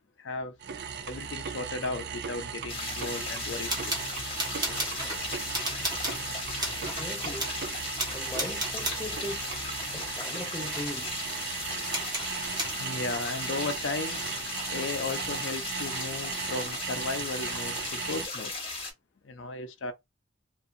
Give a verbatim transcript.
have everything sorted out without getting involved and worried. Definitely. And mindset shift is a powerful tool. Yeah, and over time, A I also helps you move from survival mode to growth mode. You know, you start